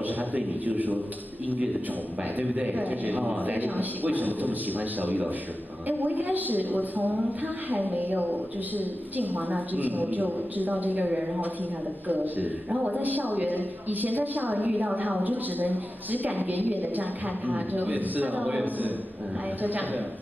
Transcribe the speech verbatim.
是他对你就是说音乐的崇拜，对不对？对，就是哦，非常喜欢。为什么这么喜欢小雨老师？哎，我一开始我从他还没有就是进华纳之前，嗯、我就知道这个人，然后听他的歌。是。然后我在校园，以前在校园遇到他，我就只能只敢远远的这样看他，就。我也是啊，我也是。哎，就这样。